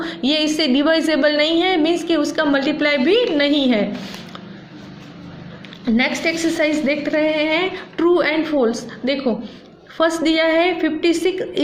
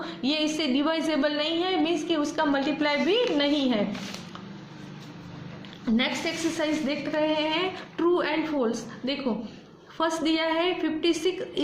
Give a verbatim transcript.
ये इससे डिवाइजेबल नहीं है, मीन्स कि उसका मल्टीप्लाई भी नहीं है। नेक्स्ट एक्सरसाइज देख रहे हैं ट्रू एंड फॉल्स। देखो फर्स्ट दिया है फिफ्टी सिक्स